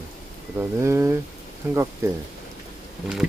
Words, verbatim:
그 다음에 삼각대 이런